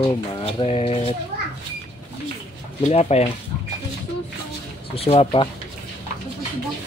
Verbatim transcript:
Oh, Maret. Beli apa yang? Susu. Susu apa?